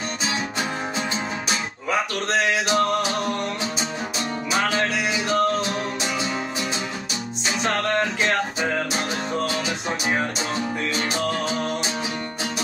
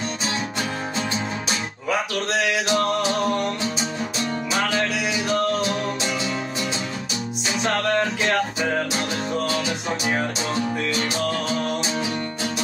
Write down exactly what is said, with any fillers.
Aturdido, malherido, sin saber qué hacer, no dejo de soñar contigo.